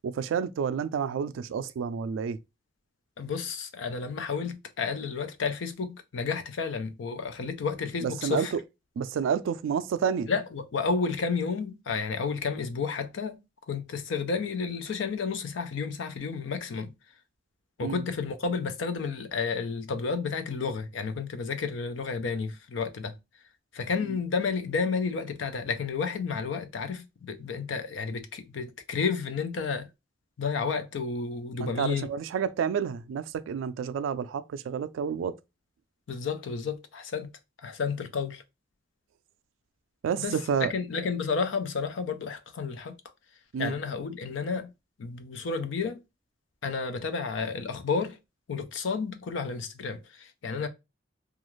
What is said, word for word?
وفشلت ولا انت ما حاولتش اصلا ولا ايه؟ بص، انا لما حاولت اقلل الوقت بتاع الفيسبوك نجحت فعلا وخليت وقت الفيسبوك بس صفر. نقلته بس نقلته في منصة تانية. لا، و- واول كام يوم، آه، يعني اول كام اسبوع حتى كنت استخدامي للسوشيال ميديا نص ساعه في اليوم، ساعه في اليوم ماكسيموم. وكنت امم. في المقابل بستخدم ال- آه، التطبيقات بتاعت اللغه، يعني كنت بذاكر لغه ياباني في الوقت ده. فكان ده مالي ده مالي الوقت بتاع ده. لكن الواحد مع الوقت عارف، ب... ب... انت يعني بتك... بتكريف ان انت تضيع وقت ما انت علشان ما ودوبامين. فيش حاجة بتعملها نفسك ان لم تشغلها بالحق شغلتك بالباطل. بالظبط بالظبط، احسنت احسنت القول. بس ف بس لكن لكن بصراحة بصراحة برضو إحقاقا للحق، يعني امم. أنا هقول إن أنا بصورة كبيرة أنا بتابع الأخبار والاقتصاد كله على الانستجرام. يعني أنا